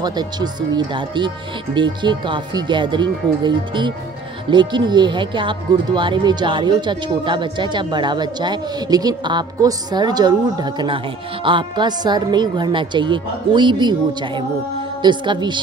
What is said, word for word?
बहुत अच्छी सुविधा थी। देखिए काफ़ी गैदरिंग हो गई थी, लेकिन ये है कि आप गुरुद्वारे में जा रहे हो, चाहे छोटा बच्चा है चाहे बड़ा बच्चा है, लेकिन आपको सर जरूर ढकना है, आपका सर नहीं उघड़ना चाहिए, कोई भी हो चाहे वो। तो इसका विशेष